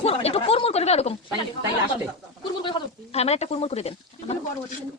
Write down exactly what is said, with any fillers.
একটু কুরমুর করবে এরকম। তাই তাই আসলে কুরমুর করে হবে। হ্যাঁ, আমার একটা কুরমুর করে দেন।